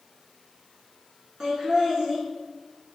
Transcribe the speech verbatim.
Are you crazy?